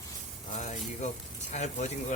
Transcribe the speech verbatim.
아, 이거 잘 버진 걸